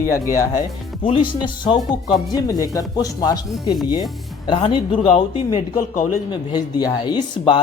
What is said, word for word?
किया गया है। पुलिस ने शव को कब्जे में लेकर पोस्टमार्टम के लिए रानी दुर्गावती मेडिकल कॉलेज में भेज दिया है। इस बार